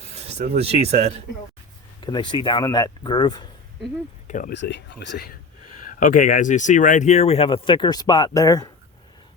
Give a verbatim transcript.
That's what she said. Can they see down in that groove? Mm-hmm. Okay, let me see. Let me see. Okay, guys, you see right here, we have a thicker spot there.